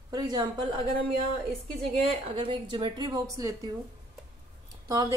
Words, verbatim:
for example अगर हम यहाँ इसकी जगह अगर मैं एक ज्योमेट्री बॉक्स लेती हूँ तो आप